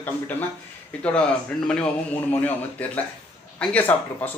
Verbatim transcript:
கம்ப்யூட்டர்னா இதோட ரெண்டு மணி ஆகும் மூணு மணி ஆகும் தெரியல. அங்கேயே சாப்பிட்ரு பசங்க